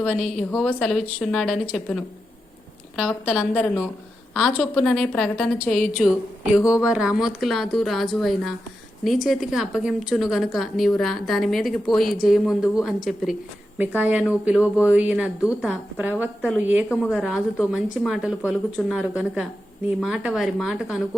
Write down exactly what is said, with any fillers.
అని యెహోవా సెలవిచ్చుచున్నాడని చెప్పెను. ప్రవక్తలందరూ ఆ చొప్పుననే ప్రకటన చేయుచు, యెహోవా రామోత్గిలాదు రాజు అయిన నీ చేతికి అప్పగించును గనుక నీవు రా, దాని మీదకి పోయి జయముందువు అని చెప్పిరి. మికాయాను పిలువబోయిన దూత, ప్రవక్తలు ఏకముగా రాజుతో మంచి మాటలు పలుకుచున్నారు గనుక నీ మాట వారి మాటకు అనుకూల